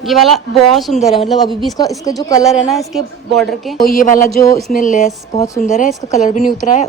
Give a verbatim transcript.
ये वाला बहुत सुंदर है, मतलब अभी भी इसका इसका जो कलर है ना इसके बॉर्डर के, तो ये वाला जो इसमें लेस बहुत सुंदर है, इसका कलर भी नहीं उतरा है।